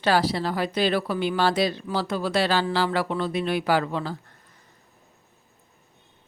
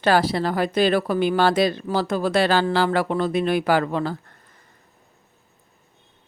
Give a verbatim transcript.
টা আসে না। হয়তো এরকমই মাদের মতো বোধহয় রান্না আমরা কোনোদিনই পারবো না।